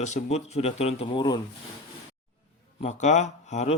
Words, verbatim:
tersebut sudah turun-temurun, maka harus